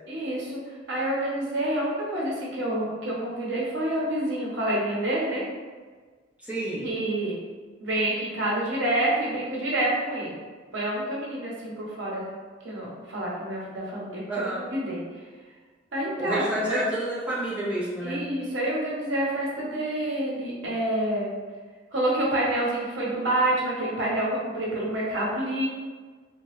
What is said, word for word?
Isso. Aí eu organizei, a única coisa assim que eu, que eu convidei foi o vizinho, o coleguinha dele, né? Sim. Que vem aqui em casa direto e brinca direto com ele. Foi a única menina assim por fora que eu falar que da, da família que eu Aham. convidei. Aí O tá. restante era tudo da família mesmo, né? Isso, aí eu organizei a festa dele. É, coloquei o painelzinho que foi do Batman, aquele painel que eu comprei pelo Mercado Livre.